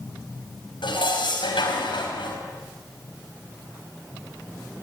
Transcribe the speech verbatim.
(no speech)